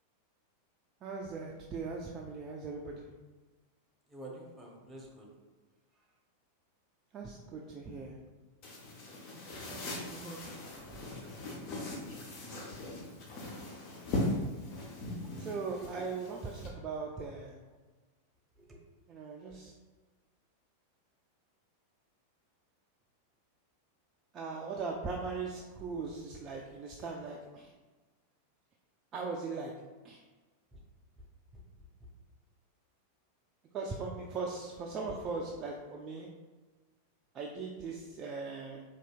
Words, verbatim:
How's uh, today? How's family? How's everybody? Yeah, we're doing fine. Bless God. That's good to hear. So I want us to talk about, uh, you know, just uh, what our primary schools is like. You understand? Like, how was it like? Because for me, for s- for some of us, like for me, I did this. Uh,